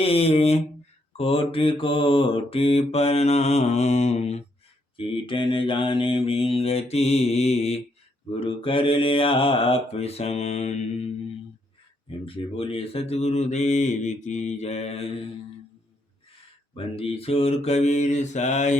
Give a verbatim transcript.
कोटि कोटि प्रणाम। कीट न जाने विंगति गुरु कर ले आप समन। इनसे बोले सतगुरुदेव की जय। बंदी छोर कबीर साहिब